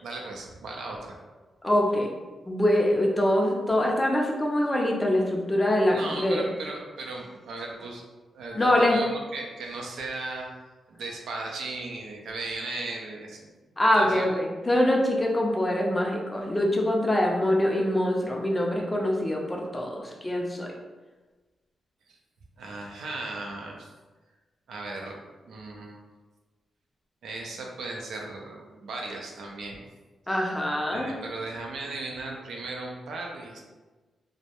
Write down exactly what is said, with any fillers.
Dale pues, va la otra. Ok, bue- todos, todos están así como igualitos, la estructura de la... No, pero, De... pero, pero, a ver, pues, eh, No, dame les... uno que, que no sea de espadachín y de cabello negro y así. Ah, ok, Entonces, ok. Soy una chica con poderes mágicos. Lucho contra demonios y monstruos. Mi nombre es conocido por todos. ¿Quién soy? ajá. A ver, mm, esa pueden ser varias también. Eh, Ajá. pero déjame adivinar primero un par y